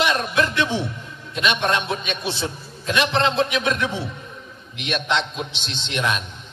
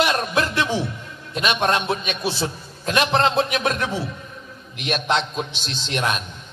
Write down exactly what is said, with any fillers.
berdebu. Kenapa rambutnya kusut? Kenapa rambutnya berdebu? Dia takut sisiran.